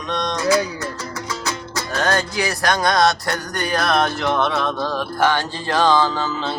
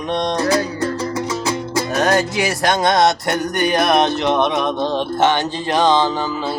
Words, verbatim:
Eci sana tildiye caradı penci canımın